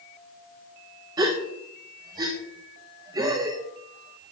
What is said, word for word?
(no speech)